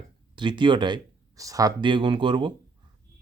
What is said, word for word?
তৃতীয়টায় সাত দিয়ে গুণ করব,